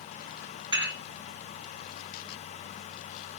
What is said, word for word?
(no speech)